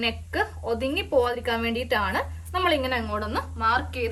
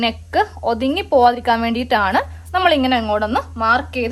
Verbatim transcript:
neck ഒതുങ്ങി പോകാതിരിക്കാൻ വേണ്ടിയിട്ടാണ് നമ്മളിങ്ങനെ അങ്ങോട്ടൊന്ന് മാർക്ക് ചെയ്ത്